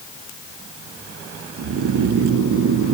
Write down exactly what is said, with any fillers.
(no speech)